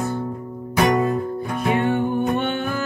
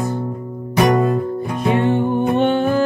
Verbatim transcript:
(no speech)